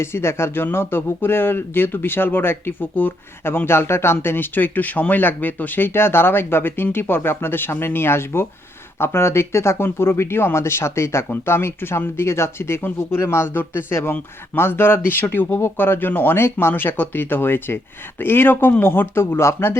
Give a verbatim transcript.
AC দেখার জন্য। তো পুকুরের যেহেতু বিশাল বড় একটি পুকুর এবং জালটা টানতে নিশ্চয়ই একটু সময় লাগবে, তো সেইটা ধারাবাহিকভাবে তিনটি পর্বে আপনাদের সামনে নিয়ে আসব। আপনারা দেখতে থাকুন পুরো ভিডিও, আমাদের সাথেই থাকুন। তো আমি একটু সামনের দিকে যাচ্ছি, দেখুন পুকুরে মাছ ধরতেছে এবং মাছ ধরার দৃশ্যটি উপভোগ করার জন্য অনেক মানুষ একত্রিত হয়েছে। তো এই রকম মুহূর্তগুলো আপনাদের